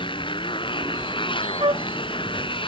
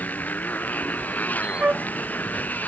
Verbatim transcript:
(no speech)